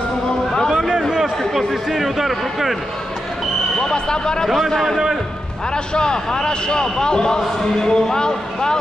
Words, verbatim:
Добавляй ножки после серии ударов руками. Боба, сам поработай. Давай, давай, давай. Хорошо, хорошо. Бал, бал. Бал, бал.